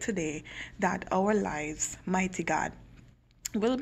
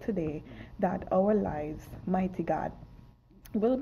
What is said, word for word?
today that our lives, mighty God, will